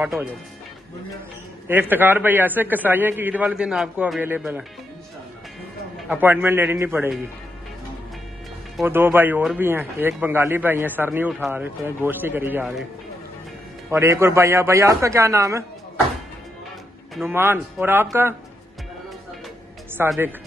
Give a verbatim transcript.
हो जाए। इफ्तिखार भाई ऐसे कसाइयाँ की ईद वाले दिन आपको अवेलेबल है, अपॉइंटमेंट लेनी नहीं पड़ेगी। वो दो भाई और भी हैं, एक बंगाली भाई हैं, सर नहीं उठा रहे तो गोश्ती करी जा रहे, और एक और भाई है। भाई आपका क्या नाम है? नुमान। और आपका? सादिक।